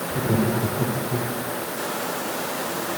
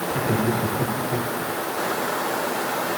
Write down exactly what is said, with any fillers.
(no speech)